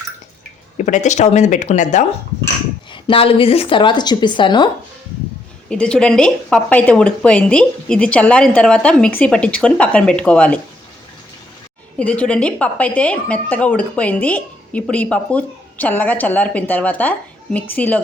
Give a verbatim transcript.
ఇప్పుడైతే స్టవ్ మీద పెట్టుకునేద్దాం. నాలుగు విజిల్స్ తర్వాత చూపిస్తాను. ఇది చూడండి, పప్పు అయితే ఉడికిపోయింది. ఇది చల్లారిన తర్వాత మిక్సీ పట్టించుకొని పక్కన పెట్టుకోవాలి. ఇది చూడండి, పప్పు అయితే మెత్తగా ఉడికిపోయింది. ఇప్పుడు ఈ పప్పు చల్లగా చల్లారిపోయిన తర్వాత మిక్సీలో